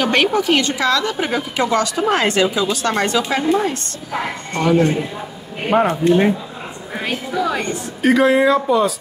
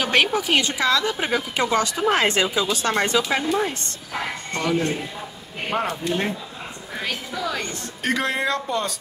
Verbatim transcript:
bem pouquinho de cada pra ver o que, que eu gosto mais. Aí o que eu gostar mais eu pego mais. Olha aí. Maravilha, hein? Mais dois. E ganhei a aposta.